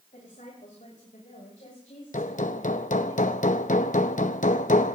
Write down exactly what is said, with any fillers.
The disciples went to the village as Jesus told them.